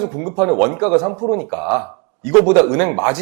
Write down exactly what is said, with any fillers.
공급하는 원가가 삼 퍼센트니까 이거보다 은행 마진